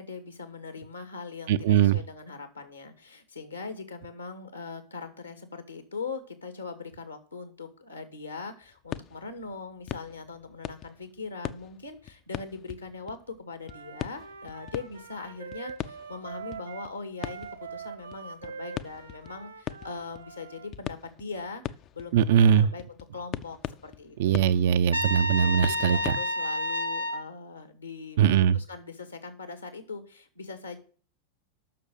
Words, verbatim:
Dia bisa menerima hal yang tidak sesuai Mhm. dengan harapannya. Sehingga jika memang, eee, karakternya seperti itu, kita coba berikan waktu untuk, eee, dia untuk merenung misalnya atau untuk menenangkan pikiran. Mungkin dengan diberikannya waktu kepada dia, eee, dia bisa akhirnya memahami bahwa, "Oh iya, ini keputusan memang yang terbaik dan memang, eee, bisa jadi pendapat dia belum tentu yang Mhm. terbaik untuk kelompok," seperti itu. Iya iya iya, benar benar benar Jadi sekali, tidak Kak. harus selalu, eee, Mhm. diputuskan, diselesaikan pada saat itu. Bisa saj